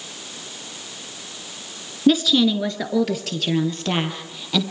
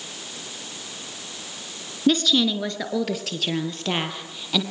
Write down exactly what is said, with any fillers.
Miss Channing was the oldest teacher on the staff, and